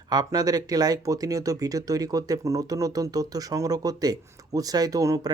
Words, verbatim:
আপনাদের একটি লাইক প্রতিনিয়ত ভিডিও তৈরি করতে এবং নতুন নতুন তথ্য সংগ্রহ করতে উৎসাহিত অনুপ্রাণিত